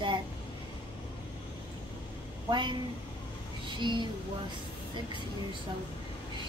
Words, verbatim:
that when she was six years old,